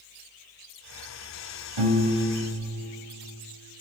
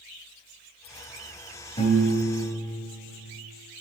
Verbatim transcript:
(no speech)